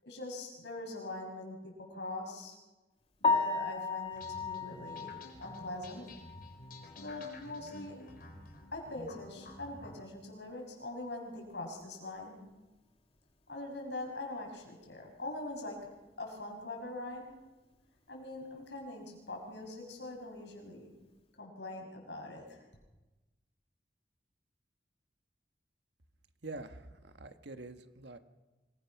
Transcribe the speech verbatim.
It's just there is a line when people cross that I find it to be really unpleasant. But mostly, I pay attention. I don't pay attention to lyrics only when they cross this line. Other than that, I don't actually care. Only when it's like a fun, clever rhyme. I mean, I'm kind of into pop music, so I don't usually complain about it. Yeah, I get it. Like